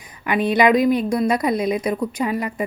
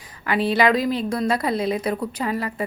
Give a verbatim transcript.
आणि लाडूही मी एक दोनदा खाल्लेले तर खूप छान लागतात